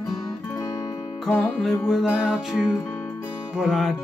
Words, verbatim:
Can't live without you, but I